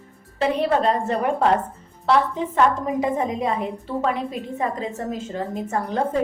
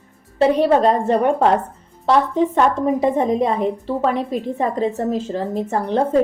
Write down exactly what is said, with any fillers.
तर हे बघा जवळपास पाच ते सात मिनिटं झालेली आहेत. तूप आणि पिठी साखरेचं मिश्रण मी चांगलं